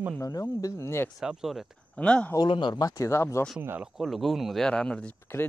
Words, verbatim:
Menurut biz nek sabzoret. Ana, olanlar mati da abzor şungalık kollu gövünün de yaranır deyip